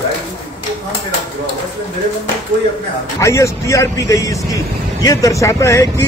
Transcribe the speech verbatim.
I S T R P गई इसकी, ये दर्शाता है कि